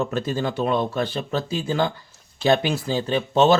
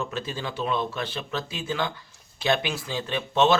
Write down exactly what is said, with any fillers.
ಪ್ರತಿದಿನ ತೊಗೊಳ್ಳೋ ಅವಕಾಶ, ಪ್ರತಿದಿನ ಕ್ಯಾಪಿಂಗ್ ಸ್ನೇಹಿತರೆ. ಪವರ್